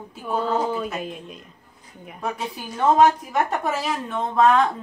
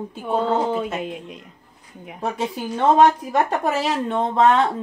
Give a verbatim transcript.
puntico oh, rojo que está ya, aquí. Ya, ya, ya. Porque si no va, si va a estar por allá, no va...